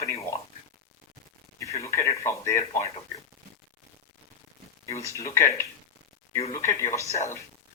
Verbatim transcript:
company want? If you look at it from their point of view, you will look at you look at yourself